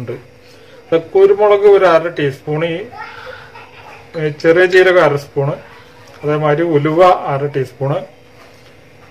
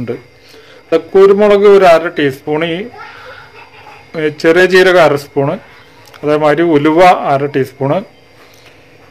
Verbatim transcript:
കുരുമുളക് ഒരു അര ടീസ്പൂൺ, ഈ ചെറിയ ജീരകം അര സ്പൂണ്, അതേമാതിരി ഉലുവ അര ടീസ്പൂണ്,